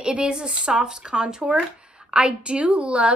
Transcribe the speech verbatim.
It is a soft contour. I do love